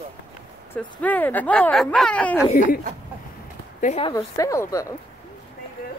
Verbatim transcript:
To spend more money. They have a sale though. They do.